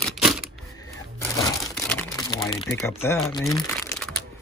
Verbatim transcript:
Why didn't pick up that, man?